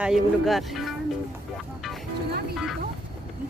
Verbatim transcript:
Yung lugar. Tsunami dito?